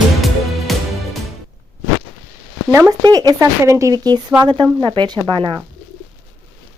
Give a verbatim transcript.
నమస్తే, yes are seven టీవీకి స్వాగతం. నా పేరు షబానా.